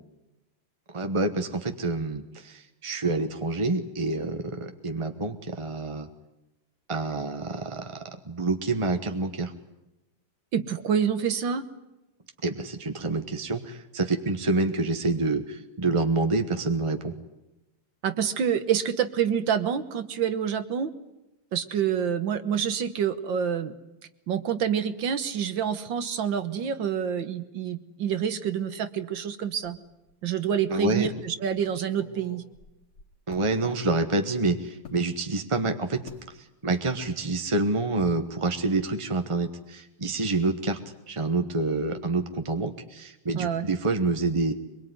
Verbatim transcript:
Ouais, bah, ouais, parce qu'en fait, hem, je suis à l'étranger et heu et ma banque a a bloqué ma carte bancaire. Et pourquoi ils ont fait ça? Et bah, c'est une très bonne question. Ça fait une semaine que j'essaye de de leur demander et personne me répond. Ah parce que est-ce que tu as prévenu ta banque quand tu es allé au Japon? Parce que, heu, moi moi je sais que, heu, mon compte américain, si je vais en France sans leur dire, heu, ils ils ils risquent de me faire quelque chose comme ça. Je dois les prévenir Ouais, que je vais aller dans un autre pays. ouais, non, je leur ai pas dit, mais mais j'utilise pas ma en fait, ma carte, je l'utilise seulement, heu, pour acheter des trucs sur internet. Ici, j'ai une autre carte, j'ai un autre, heu, un autre compte en banque, mais Ouais, du coup, ouais. des fois, je me faisais des